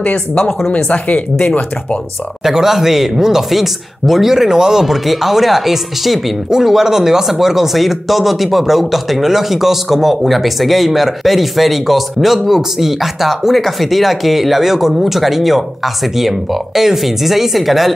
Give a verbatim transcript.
Vamos con un mensaje de nuestro sponsor. ¿Te acordás de Mundo Fix? Volvió renovado porque ahora es Shipping, un lugar donde vas a poder conseguir todo tipo de productos tecnológicos como una P C gamer, periféricos, notebooks y hasta una cafetera que la veo con mucho cariño hace tiempo. En fin, si seguís el canal